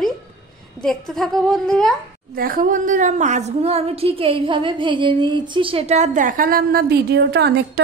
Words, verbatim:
দেখতে থাকো বন্ধুরা। দেখো বন্ধুরা, মাছগুলো আমি ঠিক এইভাবে ভেজে নিয়েছি, সেটা আর দেখালাম না, ভিডিওটা অনেকটা